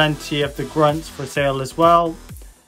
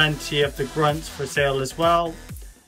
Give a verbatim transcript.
Plenty of the grunts for sale as well.